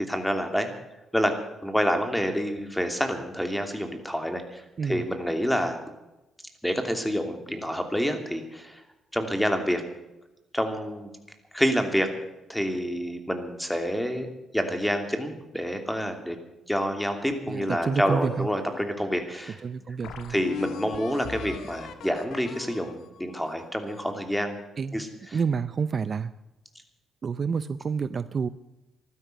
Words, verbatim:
Thì thành ra là đấy, nên là mình quay lại vấn đề đi về xác định thời gian sử dụng điện thoại này, thì Ừm. mình nghĩ là để có thể sử dụng điện thoại hợp lý á, thì trong thời gian làm việc, trong khi làm việc thì mình sẽ dành thời gian chính để có là để cho giao tiếp cũng Để như tập là trung cho trao công đổi việc ha? đúng rồi, tập trung cho công việc. Tập trung cho công việc thôi. Thì mình mong muốn là cái việc mà giảm đi cái sử dụng điện thoại trong những khoảng thời gian Ê, như s nhưng mà không phải là đối với một số công việc đặc thù